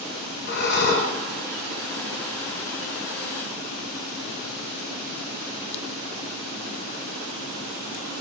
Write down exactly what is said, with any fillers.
(no speech)